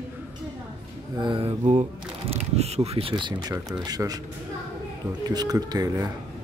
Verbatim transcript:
Ee, bu su filtresiymiş arkadaşlar. dört yüz kırk TL.